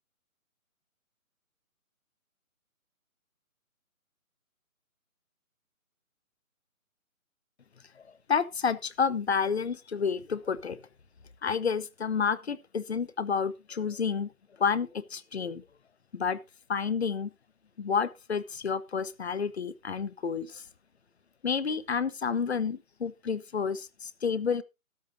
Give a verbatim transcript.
That's such a balanced way to put it. I guess the market isn't about choosing one extreme, but finding what fits your personality and goals. Maybe I'm someone who prefers stable